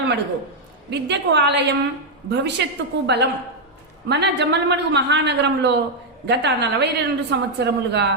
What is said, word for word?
జమ్మలమడుగు విద్యకు ఆలయం, భవిష్యత్తుకు బలం. మన జమ్మలమడుగు మహానగరంలో గత నలభై రెండు సంవత్సరములుగా